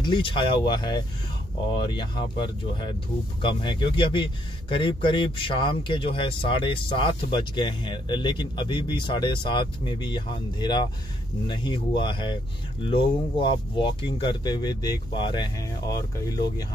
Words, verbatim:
बादली छाया हुआ है और यहाँ पर जो है धूप कम है, क्योंकि अभी करीब करीब शाम के जो है साढ़े सात बज गए हैं, लेकिन अभी भी साढ़े सात में भी यहाँ अंधेरा नहीं हुआ है। लोगों को आप वॉकिंग करते हुए देख पा रहे हैं और कई लोग यहाँ